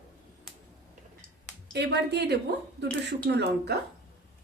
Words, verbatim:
এবার দিয়ে দেব দুটো শুকনো লঙ্কা।